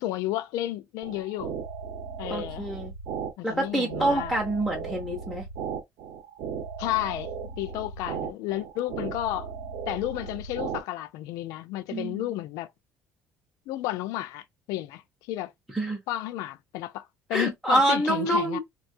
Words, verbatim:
สูงอายุอะเล่นเล่นเยอะอยู่เอโออเค มันแล้วก็จะไม่ตีเหมือนโต้ว่ากันเหมือนเทนนิสไหมใช่ตีโต้กันแล้วลูกมันก็แต่ลูกมันจะไม่ใช่ลูกสักหลาดเหมือนเทนนิสนะมันจะเป็นลูกเหมือนแบบลูกบอลน้องหมาเคยเห็นไหมที่แบบกว้างให้หมาไปรับอะเป็นอ๋อ แบบติดแข็งนุ่มแข็งอะ